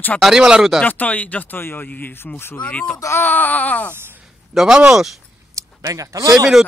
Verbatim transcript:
chato. Arriba la ruta. Yo estoy, yo estoy hoy muy subidito. ¡Nos vamos! Venga, hasta luego. Seis minutos.